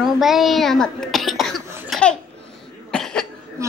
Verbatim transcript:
بين مكة